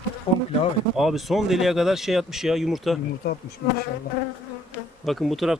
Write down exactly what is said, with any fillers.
Komple abi. Abi son deliğe kadar şey atmış ya, yumurta. Yumurta atmış maşallah. Bakın bu taraf